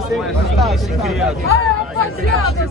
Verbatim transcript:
Mas tá, tá criado.